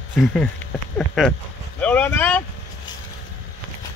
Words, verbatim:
เร็วเลยนะ